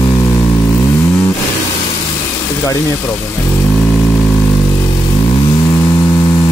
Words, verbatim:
इस गाड़ी में ये प्रॉब्लम है।